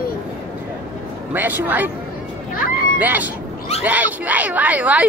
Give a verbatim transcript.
Mexe, vai. Mexe, mexe, vai, vai, vai.